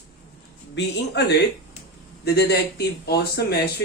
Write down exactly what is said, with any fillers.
Being alert, the detective also measured